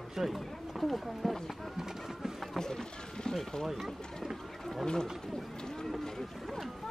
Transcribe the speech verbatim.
ちゃいほぼ考える。なんかちっちゃい可愛い丸々してる。